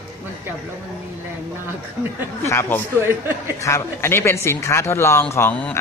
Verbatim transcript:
มันจับแล้วมันมีแรงหน้าขึ้นครับผมสวยครับอันนี้เป็นสินค้าทดลองของ